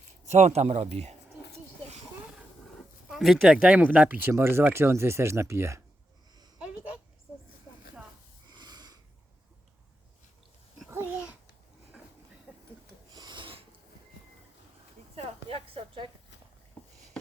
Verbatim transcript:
Co on tam robi? Witek, daj mu napić się, może zobaczyć, czy on coś też napije. I co? Jak soczek?